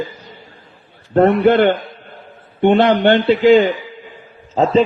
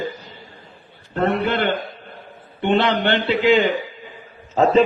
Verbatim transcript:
Dhangar tournament के अध्यक्ष